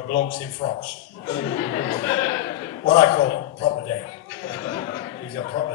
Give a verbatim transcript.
blokes in frocks. What I call a proper dad. He's a proper